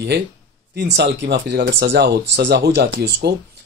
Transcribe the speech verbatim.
है, तीन साल की माफ कीजिएगा अगर सजा हो सजा हो जाती है उसको,